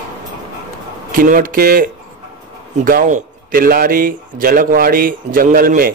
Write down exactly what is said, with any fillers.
किनवट के गांव तिल्लारी झलकवाड़ी जंगल में